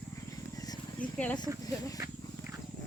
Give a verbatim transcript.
ಈ ಕೆಳಸುತ್ತೆ